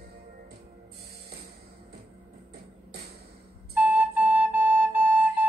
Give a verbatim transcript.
(no speech)